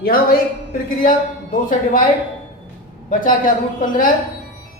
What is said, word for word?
यहाँ वही प्रक्रिया, दो से डिवाइड, बचा क्या रूट पंद्रह,